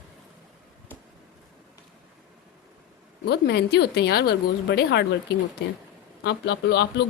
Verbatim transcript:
बहुत मेहनती होते हैं यार वर्गोस, बड़े हार्ड वर्किंग होते हैं। आप आप, आप लोग